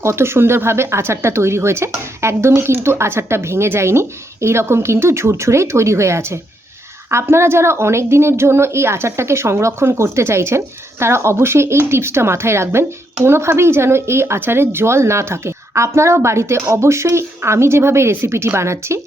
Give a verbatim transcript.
কত সুন্দরভাবে আচারটা তৈরি হয়েছে, একদমই কিন্তু আচারটা ভেঙে যায়নি, এই রকম কিন্তু ঝুরঝুরেই তৈরি হয়ে আছে। আপনারা যারা অনেক দিনের জন্য এই আচারটাকে সংরক্ষণ করতে চাইছেন তারা অবশ্যই এই টিপসটা মাথায় রাখবেন, কোনোভাবেই যেন এই আচারের জল না থাকে। আপনারাও বাড়িতে অবশ্যই আমি যেভাবে রেসিপিটি বানাচ্ছি